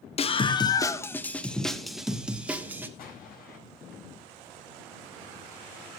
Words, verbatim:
(no speech)